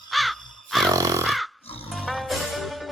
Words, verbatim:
(no speech)